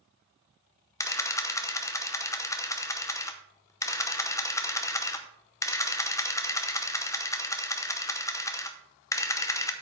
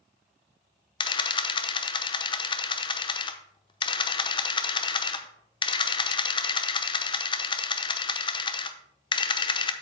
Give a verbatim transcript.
(no speech)